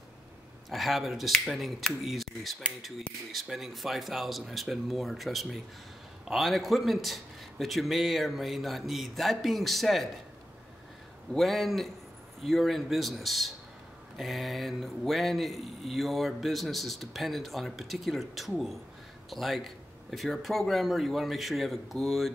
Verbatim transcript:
a habit of just spending too easily, spending too easily, spending five thousand dollars, I spend more, trust me, on equipment that you may or may not need. That being said, when you're in business and when your business is dependent on a particular tool, like if you're a programmer, you want to make sure you have a good